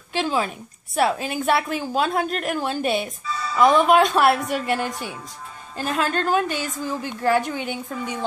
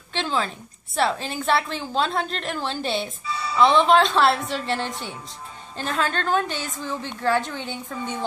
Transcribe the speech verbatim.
Good morning. So, in exactly one hundred one days, all of our lives are going to change. In one hundred one days, we will be graduating from the